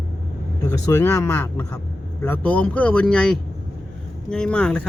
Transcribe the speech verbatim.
แล้วก็สวยงามมากนะครับแล้วตัวอำเภอวันใหญ่ใหญ่มากเลยครับ